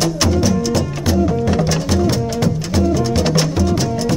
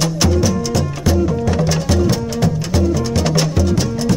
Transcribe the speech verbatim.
(no speech)